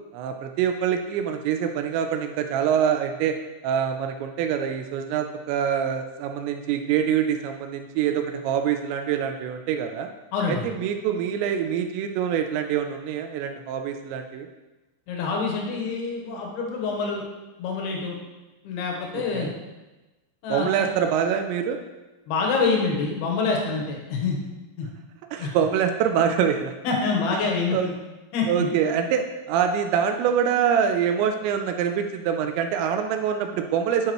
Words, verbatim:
ఆహ్, ప్రతి ఒక్కళ్ళకి మనం చేసే పని గాకుండా ఇంకా చాలా అంటే ఆహ్, మనకుంటాయి గదా! ఈ సృజనాత్మక సంబంధించి, క్రియేటివిటీకి సంబంధించి ఏదో ఒకటి హాబీస్ ఇలాంటివి, ఇలాంటివి ఉంటాయి గదా! అయితే అవునండి. మీకు మీ లై మీ జీవితంలో ఇట్లాంటియేమన్నా ఉన్నాయా? ఇలాంటి హాబీస్ లాంటివి? ఇలాంటి హాబీస్ అంటే ఇది అప్పుడప్పుడు బొమ్మలు, బొమ్మలేయటం. లేపోతే ఓకే. ఆహ్, బొమ్మలేస్తారా బాగా మీరు? బాగా వేయనండి. బొమ్మలేస్తానంతే. బొమ్మలేస్తారా? బాగా వేయరా? బాగా వేయను. ఓకే. ఓకే. అంటే అది దాంట్లో గూడా ఎమోషన్ ఏమన్నా కనిపించిద్దా మనకి? అంటే ఆనందంగా ఉన్నప్పుడు బొమ్మలేసినప్పుడు